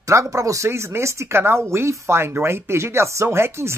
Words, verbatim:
Trago para vocês neste canal Wayfinder, um R P G de ação hack and slash.